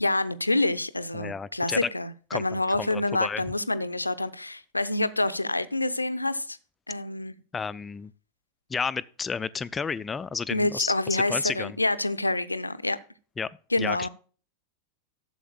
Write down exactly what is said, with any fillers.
Ja, natürlich, Ja, also ja, gut, ja, da Klassiker. kommt Wenn man man kaum Horrorfilme dran mag, vorbei. dann muss man den geschaut haben. Weiß nicht, ob du auch den alten gesehen hast. Ähm, Ähm, ja, mit, äh, mit Tim Curry, ne? Also den mit, aus, oh, aus wie den heißt der? Neunzigern. Ja, Jim Carrey, genau, ja, Ja, ja, genau.